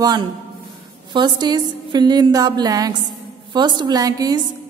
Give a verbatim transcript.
one. First is fill in the blanks. First blank is